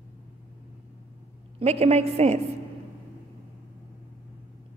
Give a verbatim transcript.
Make it make sense.